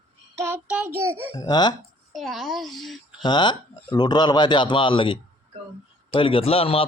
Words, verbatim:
हा हा लुटराला पाहिजे हात मारायला लगी पहिले घेतलं आणि मग